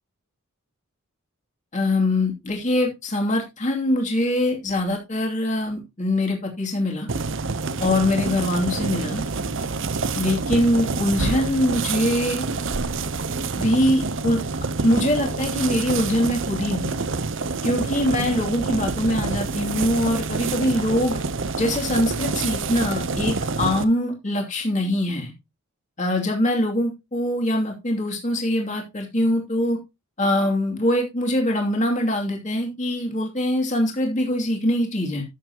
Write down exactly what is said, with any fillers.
अम, देखिए समर्थन मुझे ज़्यादातर अ, मेरे पति से मिला और मेरे घरवालों से मिला। लेकिन उलझन मुझे भी उल मुझे लगता है कि मेरी उलझन मैं खुद ही हूँ। क्योंकि मैं लोगों की बातों में आ जाती हूँ और कभी-कभी लोग जैसे संस्कृत सीखना एक आम लक्ष्य नहीं है। अ, जब मैं लोगों को या मैं अपने दोस्तों से ये बात करती हूँ तो अ, वो एक मुझे विडंबना में डाल देते हैं कि बोलते हैं संस्कृत भी कोई सीखने की चीज़ है।